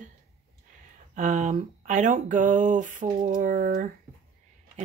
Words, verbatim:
Um, I don't go for